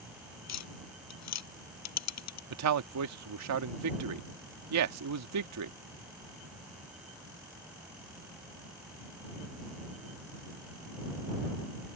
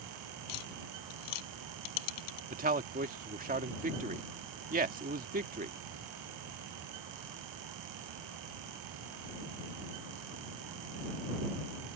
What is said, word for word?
Metallic voices were shouting victory. Yes, it was victory.